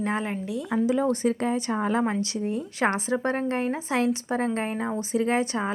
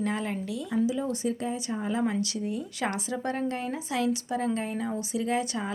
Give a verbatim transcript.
తినాలండి. అందులో ఉసిరికాయ చాలా మంచిది. శాస్త్రపరంగా అయినా సైన్స్ పరంగా అయినా ఉసిరికాయ చాలా